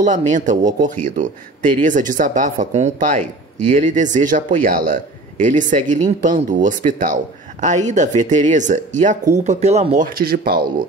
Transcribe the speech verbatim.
lamenta o ocorrido. Teresa desabafa com o pai e ele deseja apoiá-la. Ele segue limpando o hospital. Aida vê Teresa e a culpa pela morte de Paulo.